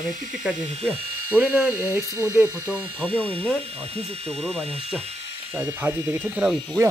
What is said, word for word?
삐삐까지 해주고요. 올해는 엑스본드에 보통 범용 있는 흰색 쪽으로 많이 하시죠. 자, 이제 바지 되게 튼튼하고 이쁘고요.